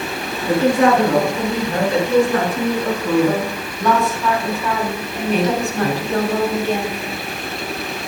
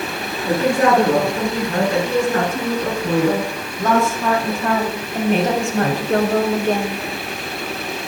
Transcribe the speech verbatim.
The kids are below, and we've heard that he is not in the approval, lost heart entirely, and made up his mind to go home again.